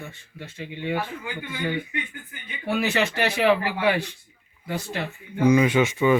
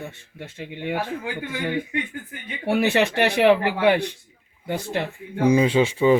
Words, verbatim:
দশ দশটা ক্লিয়ার উনিশ অষ্টআশি অবলিক বাইশ দশটা উনিশ অষ্টআশি